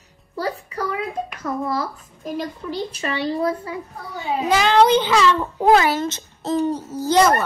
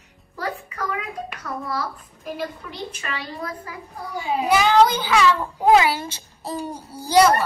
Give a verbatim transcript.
Let's color the blocks in a pretty triangle color. Now we have orange and yellow.